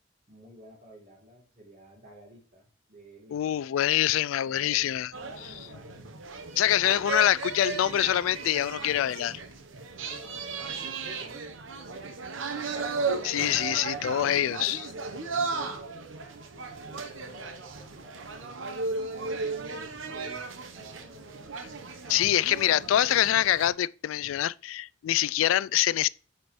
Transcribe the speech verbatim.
Muy buena para bailarla sería Dagadita de Eminem. Uh, buenísima, buenísima. Esa canción es que uno la escucha el nombre solamente y ya uno quiere bailar. Sí, sí, sí, todos ellos. Sí, es que mira, todas esas canciones que acabas de, de mencionar ni siquiera se necesitan